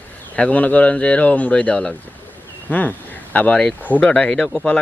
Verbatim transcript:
এখন মনে করেন যে এরকম মুড়াই দেওয়া লাগছে হুম আবার এই খুঁটাটা এটা কোপা